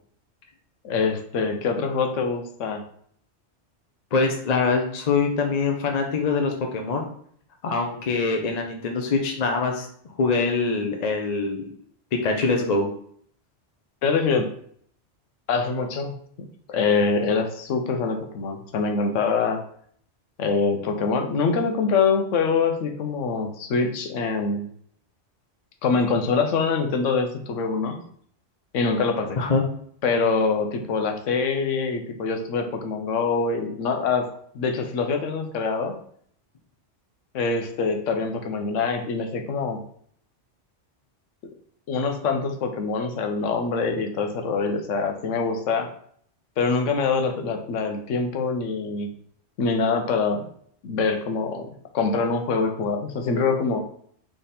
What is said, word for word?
Este, ¿qué otro juego te gusta? Pues la verdad soy también fanático de los Pokémon, aunque en la Nintendo Switch nada más jugué el, el Pikachu Let's Go. Fíjate que hace mucho eh, era súper fan de Pokémon. O sea, me encantaba eh, Pokémon. Nunca me he comprado un juego así como Switch en, como en consola, solo en Nintendo D S tuve uno y nunca lo pasé. Ajá. Pero tipo la serie y tipo yo estuve en Pokémon Go y no, ah, de hecho si los voy a tener descargado, este, también Pokémon Unite y me sé como unos tantos Pokémon, o sea, el nombre y todo ese rollo, o sea, sí me gusta, pero nunca me he dado la- la- la- el tiempo ni, ni nada para ver como comprar un juego y jugar, o sea, siempre veo como